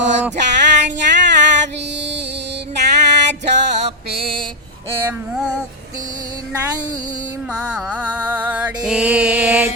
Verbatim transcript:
જાણ્યા વિના જપે એ મુક્તિ નહીં મળે.